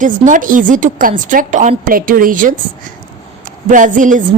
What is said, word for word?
It is not easy to construct on plateau regions. Brazil is